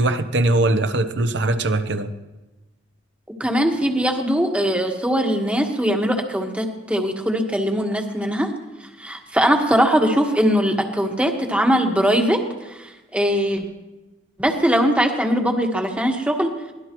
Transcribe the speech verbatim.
واحد تاني هو اللي اخد الفلوس وحاجات شبه كده. وكمان في بياخدوا آه، صور الناس ويعملوا اكونتات ويدخلوا يكلموا الناس منها. فانا بصراحة بشوف انه الاكونتات تتعمل برايفت، بس لو انت عايز تعمله بابليك علشان الشغل